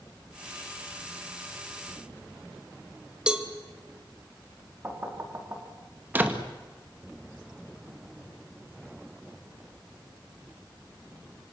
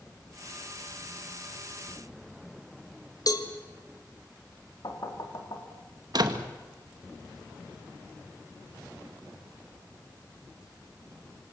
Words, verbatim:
(no speech)